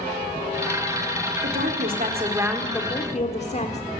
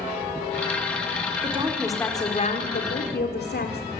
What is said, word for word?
The darkness that surrounded the whole field of sense